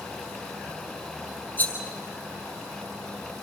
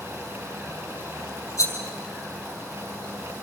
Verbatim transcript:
(no speech)